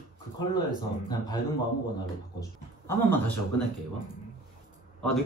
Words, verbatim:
그 컬러에서 음. 그냥 밝은 거 아무거나로 바꿔줘. 한 번만 다시 하고 끝낼게 이거. 아 느,